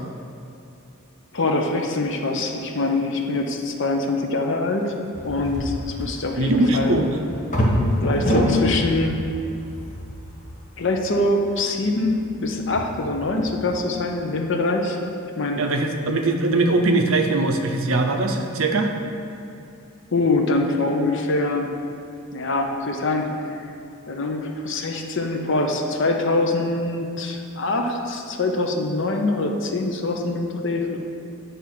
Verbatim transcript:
Boah, da fragst du mich was. Ich meine, ich bin jetzt zweiundzwanzig Jahre alt und es müsste auf jeden Fall vielleicht so zwischen, vielleicht so sieben bis acht oder neun sogar so sein in dem Bereich. Ich meine, ja, welches, damit, damit Opi nicht rechnen muss, welches Jahr war das circa? Uh, dann vor ungefähr, ja, soll ich sagen, ja, dann sechzehn, boah, das ist so zweitausendacht, zweitausendneun oder zehn, so aus dem Dreh.